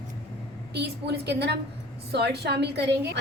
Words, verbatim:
Teaspoon इसके अंदर हम सॉल्ट शामिल करेंगे।